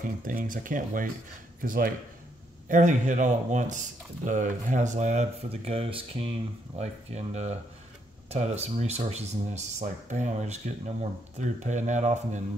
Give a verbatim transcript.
things. I can't wait because like everything hit all at once. The HasLab for the Ghost came like and uh, tied up some resources, and it's just like bam, we just get no more through paying that off, and then